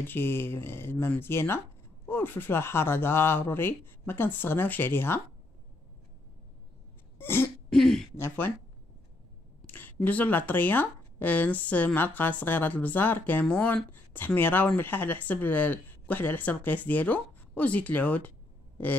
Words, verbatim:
تجي الماء مزيانه. والفلفله الحاره ضروري ما كنستغناوش عليها. عفوا ندوزو للعطريه، نص معلقه صغيره البزار، كمون، تحميره والملح على حسب كل واحد على حسب القياس ديالو، وزيت العود